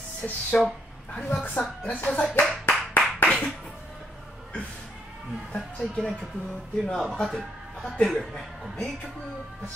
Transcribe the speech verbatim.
セッションハリワークさんやらせてくださいよ歌っちゃいけない曲っていうのは分かってる分かってるけどね、名曲だし